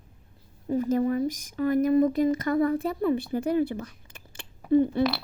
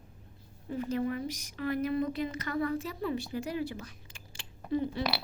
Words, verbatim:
Uh, ne varmış? Annem bugün kahvaltı yapmamış. Neden acaba?